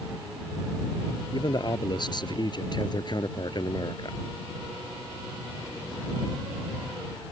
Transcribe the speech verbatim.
Even the obelisks of Egypt have their counterpart in America.